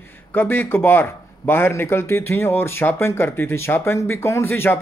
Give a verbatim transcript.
कभी कभार बाहर निकलती थी और शॉपिंग करती थी। शॉपिंग भी कौन सी शॉपिंग